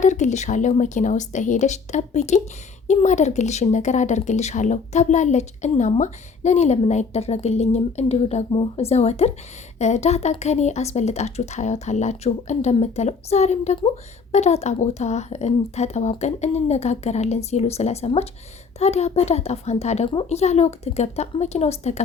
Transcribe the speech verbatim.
አደርግልሻለሁ መኪና ውስጥ ሄደሽ ጠብቂኝ የማደርግልሽን ነገር አደርግልሻለሁ ተብላለች። እናማ ለእኔ ለምን አይደረግልኝም? እንዲሁ ደግሞ ዘወትር ዳጣ ከኔ አስበልጣችሁ ታያታላችሁ እንደምትለው ዛሬም ደግሞ በዳጣ ቦታ ተጠባብቀን እንነጋገራለን ሲሉ ስለሰማች ታዲያ በዳጣ ፋንታ ደግሞ ያለ ወቅት ገብታ መኪና ውስጥ ተቀ